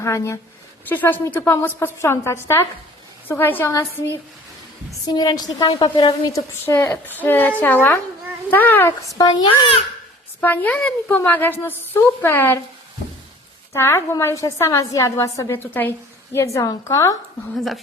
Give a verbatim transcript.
Kochanie, przyszłaś mi tu pomóc posprzątać, tak? Słuchajcie, ona z tymi, z tymi ręcznikami papierowymi tu przy, przyleciała. Tak, wspaniale, wspaniale mi pomagasz, no super. Tak, bo Majusia sama zjadła sobie tutaj jedzonko. O, zawsze